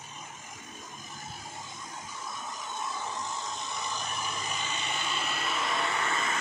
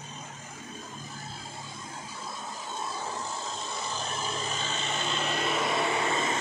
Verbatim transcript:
(no speech)